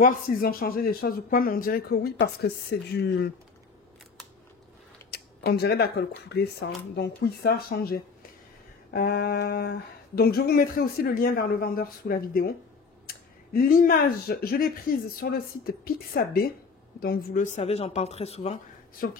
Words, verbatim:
Voir s'ils ont changé des choses ou quoi, mais on dirait que oui, parce que c'est du... On dirait de la colle coulée, ça. Donc oui, ça a changé. Euh... Donc je vous mettrai aussi le lien vers le vendeur sous la vidéo. L'image, je l'ai prise sur le site Pixabay. Donc vous le savez, j'en parle très souvent. Sur